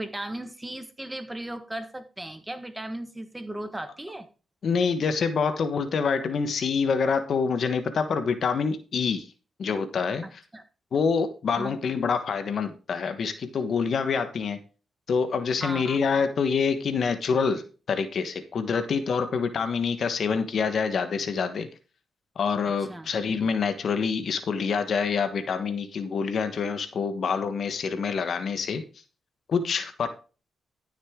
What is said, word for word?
Vitamin C इसके लिए प्रयोग कर सकते हैं क्या? विटामिन सी से ग्रोथ आती है? नहीं, जैसे बहुत लोग बोलते हैं विटामिन सी वगैरह तो मुझे नहीं पता, पर विटामिन ई जो होता है, अच्छा। वो बालों हाँ। के लिए बड़ा फ़ायदेमंद होता है। अब इसकी तो गोलियाँ भी आती हैं, तो अब जैसे मेरी हाँ। राय तो ये है कि नेचुरल तरीके से, कुदरती तौर पे विटामिन ई का सेवन किया जाए ज़्यादा से ज़्यादा और अच्छा। शरीर में नेचुरली इसको लिया जाए या विटामिन ई की गोलियाँ जो हैं उसको बालों में, सिर में लगाने से कुछ फ़र्क